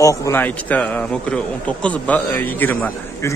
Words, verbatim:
oq bilan ikkita mokri o'n to'qqiz va yigirma.